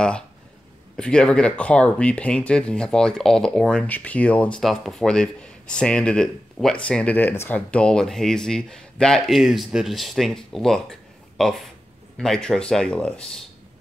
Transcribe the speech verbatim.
uh, if you ever get a car repainted and you have all like all the orange peel and stuff before they've sanded it, wet sanded it, and it's kind of dull and hazy, that is the distinct look of nitrocellulose.